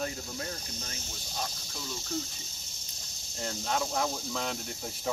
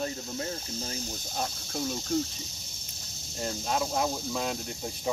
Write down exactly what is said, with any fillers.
Native American name was Occolocoochee, and I don't, I wouldn't mind it if they start